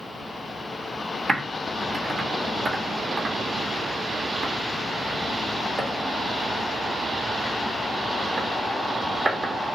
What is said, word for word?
(no speech)